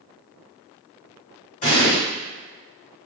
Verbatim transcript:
(no speech)